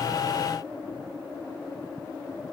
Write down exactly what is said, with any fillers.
(no speech)